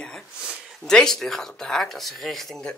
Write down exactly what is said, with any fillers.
Ja, deze deur gaat op de haak, dat is richting de